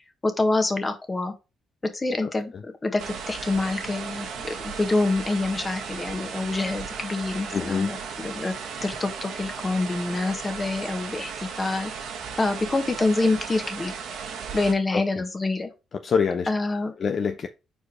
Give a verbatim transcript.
والتواصل أقوى، بتصير أنت ب أوكي. بدك تحكي مع الكل ب بدون أي مشاكل يعني أو جهد كبير مثلًا اهم. بدك ترتبطوا كلكم بمناسبة أو باحتفال، فبيكون في تنظيم كتير كبير بين العيلة أوكي. الصغيرة. طب sorry يعني ش آآ إلك إلِك